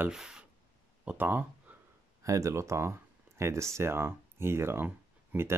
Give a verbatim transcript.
ألف قطعة. هيدي القطعة، هيدي الساعة هي رقم ميتين